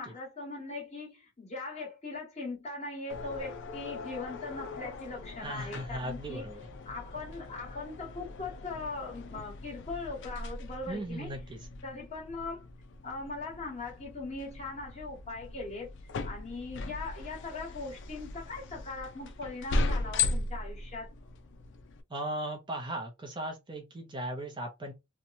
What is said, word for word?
माझं नक्की. असं म्हणणं आहे, की ज्या व्यक्तीला चिंता नाहीये तो व्यक्ती जिवंत नसल्याची लक्षणं आहेत. कारण अगदी की बरोबर आहे. आपण आपण तर खूपच अ, अ, किरकोळ लोकं आहोत, बरोबर हं, की हं. नाही? नक्कीच. तरी पण अ, अ, मला सांगा, की तुम्ही छान असे उपाय केलेत आणि या या सगळ्या गोष्टींचा काय सकारात्मक परिणाम झाला हो तुमच्या आयुष्यात? अ, पहा कसं असतंय, की ज्यावेळेस आपण